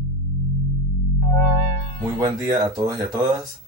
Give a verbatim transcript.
Muy buen día a todos y a todas.